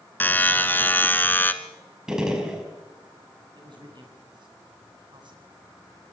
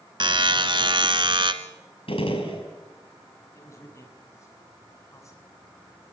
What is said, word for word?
It was ridiculous. Awesome.